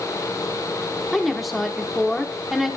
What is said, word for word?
I never saw it before, and I